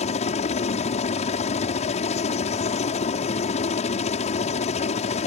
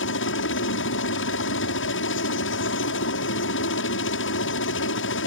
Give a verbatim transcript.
(no speech)